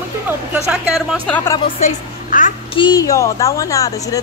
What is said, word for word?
Muito não, porque eu já quero mostrar pra vocês aqui, ó. Dá uma olhada, diretor.